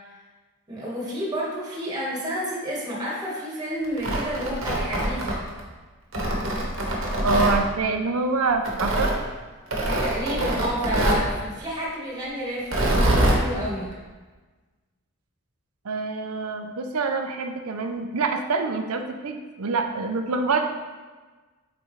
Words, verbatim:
وفي برضه في أنا بس أنا نسيت اسمه، عارفة في فيلم كده اللي هو بتاع الحريفة. اه عارفاه اللي هو في الحفلة. تقريبا اه ف- في حد بيغني راب حلو قوي. آه بصي انا بحب كمان، لا استني انت قلتي تكس، لا انا اتلخبطت.